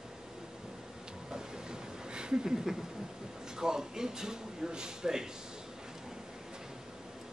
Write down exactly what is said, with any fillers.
It's called Into Your Space.